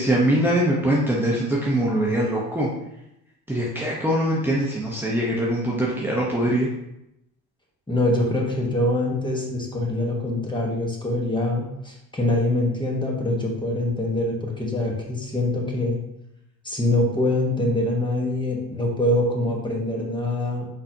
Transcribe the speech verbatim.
Si a mí nadie me puede entender, siento que me volvería loco. Diría, ¿qué? ¿Cómo no me entiendes? Y no sé, llegaría a algún punto en el que ya no podría. No, yo creo que yo antes escogería lo contrario, escogería que nadie me entienda, pero yo poder entender, porque ya que siento que si no puedo entender a nadie, no puedo como aprender nada